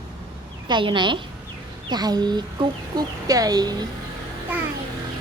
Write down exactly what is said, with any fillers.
ไก่อยู่ไหนไก่กุ๊กกุ๊กไก่ไก่